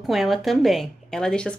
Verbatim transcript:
com ela também. Ela deixa as